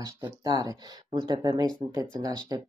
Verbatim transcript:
Așteptare. Multe femei sunteți în așteptare.